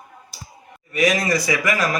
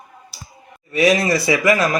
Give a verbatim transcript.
வேணுங்கிற ஷேப்பில் நம்ம